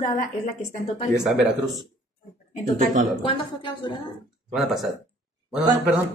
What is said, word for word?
es la que está en total. Y está en Veracruz. En total. En total. ¿Cuándo fue clausurada? Semana pasada. Bueno, no, perdón.